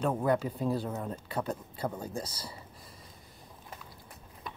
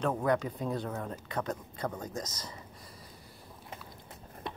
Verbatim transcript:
Don't wrap your fingers around it. Cup it, cup it like this.